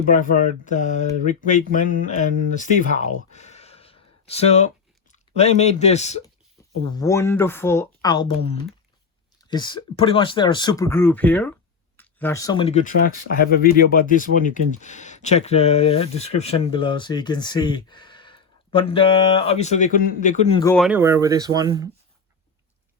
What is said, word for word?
Bradford, uh, Rick Wakeman, and Steve Howe. So they made this wonderful album. It's pretty much their super group here. There are so many good tracks. I have a video about this one. You can check the description below so you can see. But uh, obviously they couldn't they couldn't go anywhere with this one.